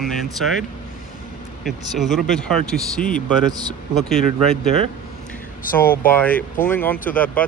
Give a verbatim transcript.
On the inside, it's a little bit hard to see, but it's located right there. So by pulling onto that button,